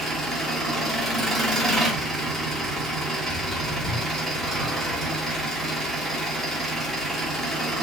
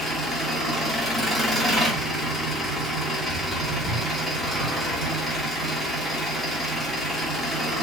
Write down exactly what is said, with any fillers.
(no speech)